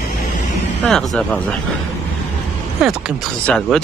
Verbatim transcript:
اغزر اغزر هاد قيمة خمس ساعات